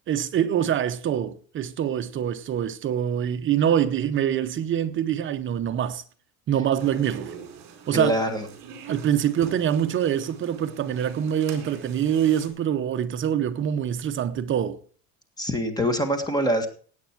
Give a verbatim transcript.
Es, eh, o sea, es todo, es todo, es todo, es todo, es todo. Y, y no, y dije- me vi el siguiente y dije, ay, no, no más, no más Black Mirror. O sea, Claro. al principio tenía mucho de eso, pero pues también era como medio entretenido y eso, pero ahorita se volvió como muy estresante todo. Sí, ¿te gusta más como las